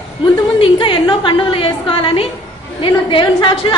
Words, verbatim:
ముందు ముందు ఇంకా ఎన్నో పండుగలు చేసుకోవాలని నేను దేవుని సాక్షిగా